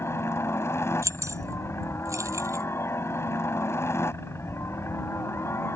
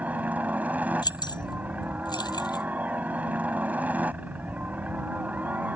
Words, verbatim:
(no speech)